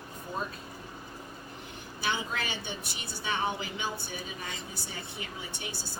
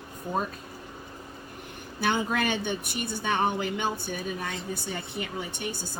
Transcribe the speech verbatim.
fork. Now, granted, the cheese is not all the way melted, and I, obviously I can't really taste this